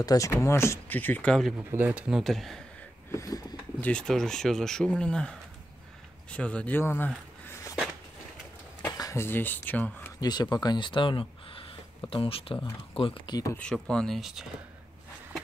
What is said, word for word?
Тачку можешь, чуть-чуть капли попадает внутрь. Здесь тоже все зашумлено, все заделано. Здесь что? Здесь я пока не ставлю, потому что кое-какие тут еще планы есть.